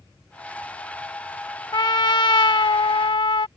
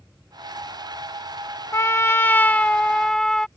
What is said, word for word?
(no speech)